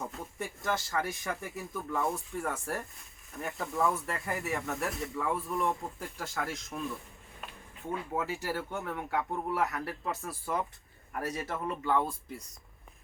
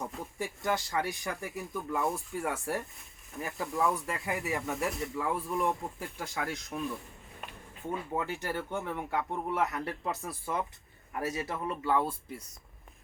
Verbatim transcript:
প্রত্যেকটা শাড়ির সাথে কিন্তু ব্লাউজ পিস আছে। আমি একটা ব্লাউজ দেখাই দিই আপনাদের, যে ব্লাউজগুলো প্রত্যেকটা শাড়ির সুন্দর, ফুল বডিটা এরকম এবং কাপড়গুলো হান্ড্রেড পার্সেন্ট সফট। আর এই যেটা হলো ব্লাউজ পিস।